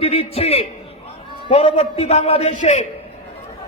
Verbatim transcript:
দিচ্ছি পরবর্তী বাংলাদেশে